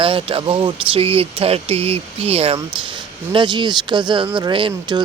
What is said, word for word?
At about three thirty p m, Najee's cousin ran to